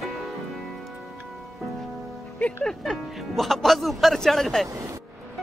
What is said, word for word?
वापस ऊपर चढ़ गए।